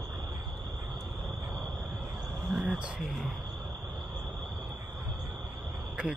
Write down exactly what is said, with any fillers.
Let's see. Okay,